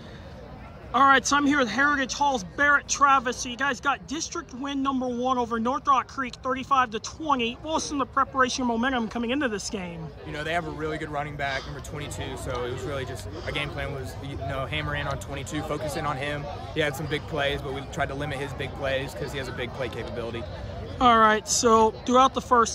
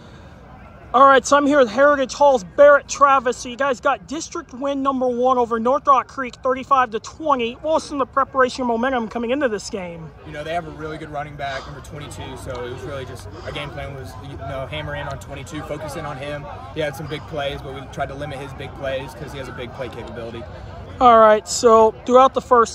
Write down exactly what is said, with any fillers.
All right, so I'm here with Heritage Hall's Barrett Travis. So you guys got district win number one over North Rock Creek, thirty-five to twenty. What was some of the preparation momentum coming into this game? You know, they have a really good running back, number twenty-two, so it was really just, our game plan was, you know, hammer in on twenty-two, focus in on him. He had some big plays, but we tried to limit his big plays because he has a big play capability. All right, so throughout the first